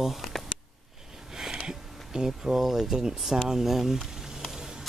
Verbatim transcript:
April, they didn't sound them.